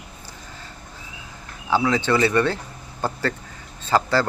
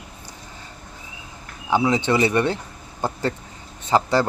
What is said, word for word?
আপনারা ইচ্ছে করলে এইভাবে প্রত্যেক সপ্তাহে